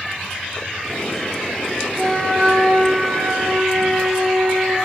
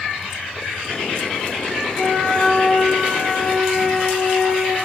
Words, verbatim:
(no speech)